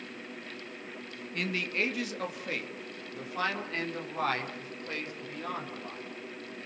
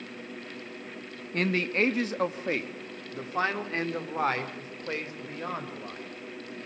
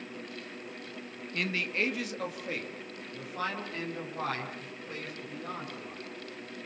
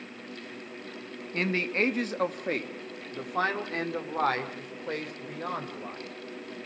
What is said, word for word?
In the ages of faith, the final end of life is placed beyond life.